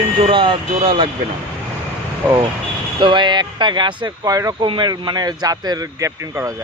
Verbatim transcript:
জোড়া জোড়া লাগবে না। ও তো ভাই একটা গাছে কয় রকমের মানে জাতের গ্যাপটিং করা যায়?